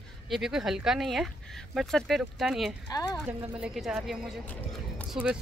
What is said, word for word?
ये भी कोई हल्का नहीं है, बट सर पे रुकता नहीं है। जंगल में लेके जा रही है मुझे सुबह